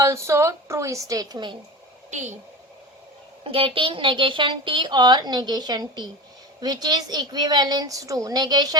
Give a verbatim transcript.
Also true statement. T. Getting negation T or negation T, which is equivalence to negation